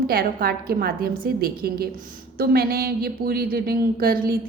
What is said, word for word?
Tarot card के माध्यम से देखेंगे। तो मैंने ये पूरी रीडिंग कर ली थी।